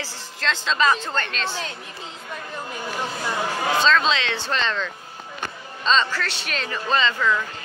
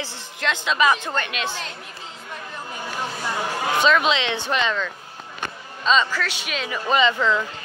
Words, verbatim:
This is just about to witness Fleur Blizz, whatever. Uh, Christian, whatever.